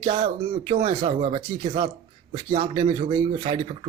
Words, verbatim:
क्या क्यों ऐसा हुआ? बच्ची के साथ उसकी आंख डैमेज हो गई, वो साइड इफेक्ट